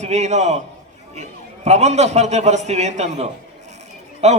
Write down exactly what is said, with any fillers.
ಏನು ಪ್ರಬಂಧ ಸ್ಪರ್ಧೆ ಬರೆಸ್ತೀವಿ ಅಂತಂದ್ರು. ನಾನು